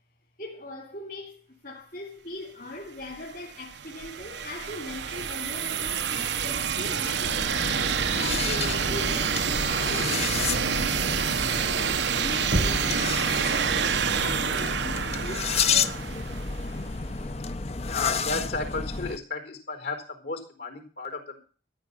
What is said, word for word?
It also makes success feel earned rather than accidental, as you mentioned earlier about transparency and motivation. Ultimately, success is about awareness, making decisions based on consistent progress. Yeah, that psychological aspect is perhaps the most demanding part of the